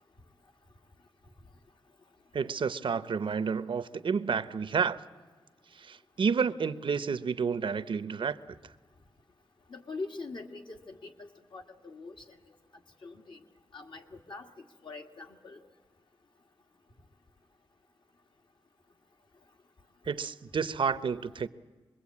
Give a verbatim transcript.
It's a stark reminder of the impact we have, even in places we don't directly interact with. The pollution that reaches the deepest part of the ocean is astounding. Uh, microplastics, for example. It's disheartening to think.